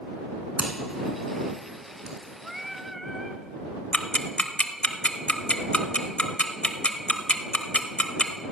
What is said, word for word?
(no speech)